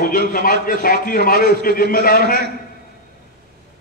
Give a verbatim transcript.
बहुजन समाज के साथी हमारे इसके जिम्मेदार हैं।